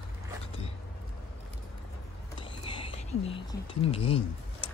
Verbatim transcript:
Cadê? Tem ninguém aqui. Tem ninguém aqui. Tem ninguém.